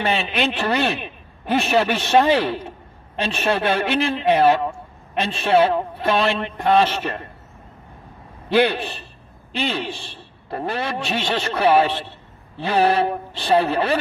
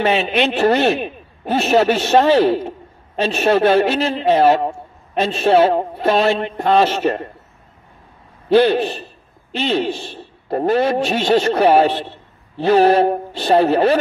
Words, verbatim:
man enter in, he shall be saved, and shall go in and out, and shall find pasture. Yes, is the Lord Jesus Christ your Saviour.